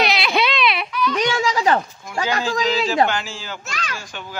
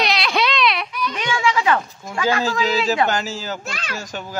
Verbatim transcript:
पानी सब